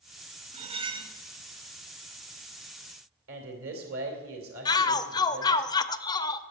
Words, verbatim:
And in this way, he is ushering Ow! in the Ow! Ow! presence. Ow!